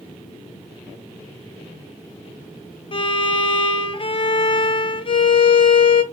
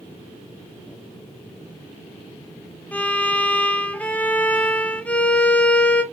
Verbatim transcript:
(no speech)